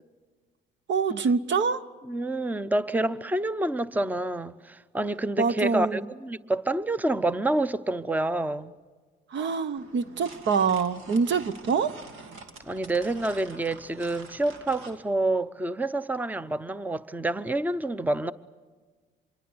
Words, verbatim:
어 진짜? 음 나 걔랑 팔 년 만났잖아. 아니 근데 맞아. 걔가 알고 보니까 딴 여자랑 만나고 있었던 거야. 미쳤다. 언제부터? 아니 내 생각엔 얘 지금 취업하고서 그 회사 사람이랑 만난 것 같은데 한 일 년 정도 만났